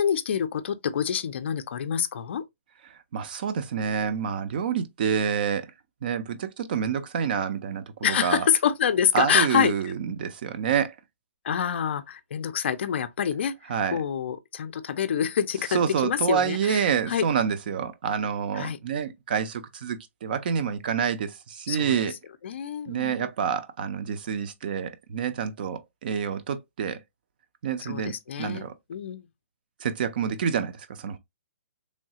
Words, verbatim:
にしていることってご自身で何かありますか？ま、そうですね。まあ、料理って、ね、ぶっちゃけちょっとめんどくさいなみたいなところがそうなんですか。あはい。るんですよね。ああ、めんどくさい。でもやっぱりね、はい。こう、ちゃんと食べる時間ってきそうそう、とはますよね。いえ、はい。そうなんですよ。あの、はい。ね、外食続きってわけにもいかないですし、そうですよね。うね、やっん。ぱあの、自炊して、ね、ちゃんと栄養をとって、ね、それそうでですね。なんだろう、うん。節約もできるじゃないですか、その